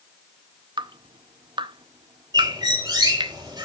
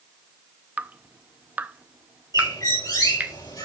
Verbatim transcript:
(no speech)